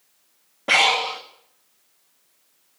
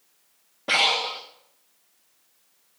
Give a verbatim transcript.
(no speech)